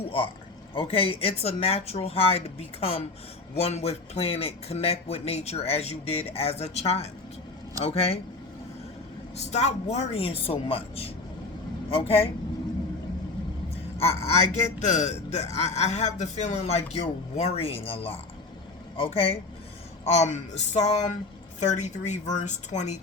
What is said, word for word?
you are. Okay, it's a natural high to become one with planet, connect with nature as you did as a child. Okay, stop worrying so much. Okay, I I get the the I, I have the feeling like you're worrying a lot. Okay, um, Psalm thirty-three verse twenty